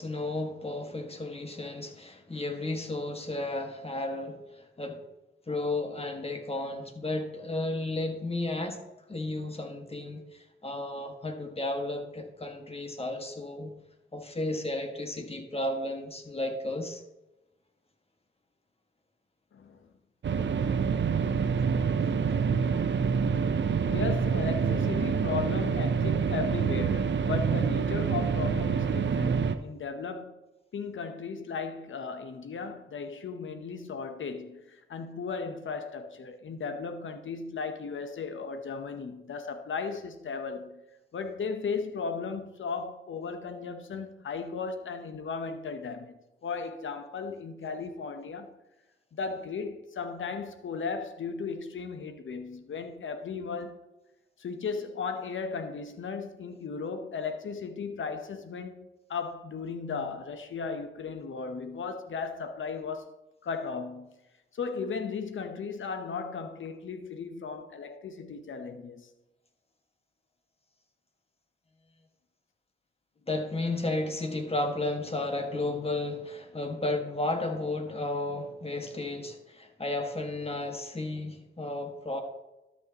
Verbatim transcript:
no perfect solutions. Every source uh, have a pro and a cons. But uh, let me ask you something. Uh, do developed countries also face electricity problems like us? Yes, electricity problem exist everywhere, but the nature of problem is different. In developing countries like uh, India, the issue mainly shortage and poor infrastructure. In developed countries like U S A or Germany, the supply is stable, but they face problems of overconsumption, high cost, and environmental damage. For example, in California, the grid sometimes collapses due to extreme heat waves. When everyone switches on air conditioners in Europe, electricity prices went up during the Russia-Ukraine war because gas supply was cut off. So even rich countries are not completely free from electricity challenges. That means electricity problems are a global, uh, but what about uh, wastage? I often uh, see uh,